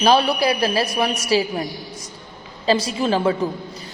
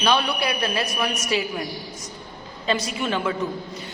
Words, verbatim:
Now look at the next one statement, M C Q number two.